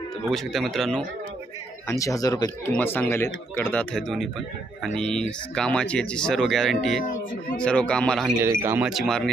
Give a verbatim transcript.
तर बघू शकता मित्रांनो, ऐंशी हजार रुपये किंमत सांगायलेत. कडदात आहे दोन्ही पण आणि कामाची याची सर्व गॅरंटी आहे. सर्व कामाला आणलेले, कामाची मारणी